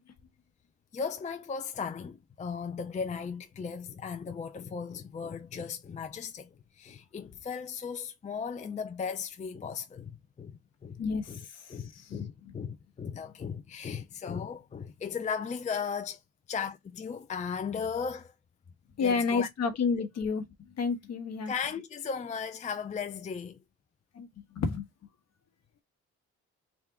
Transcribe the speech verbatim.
Yosemite was stunning. Uh, the granite cliffs and the waterfalls were just majestic. It felt so small in the best way possible. Yes. Okay, so it's a lovely uh, ch- chat with you, and uh, Yeah, let's go. nice talking with you. Thank you. Yeah. Thank you so much. Have a blessed day. Thank you.